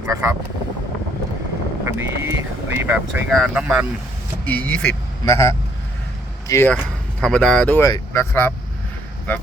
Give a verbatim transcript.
นะครับอันนี้รีแมปใช้งานน้ำมัน อี ยี่สิบ นะฮะเกียร์ธรรมดาด้วยนะครับ